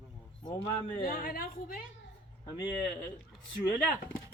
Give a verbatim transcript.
مامم نه الان خوبه؟ همه سویله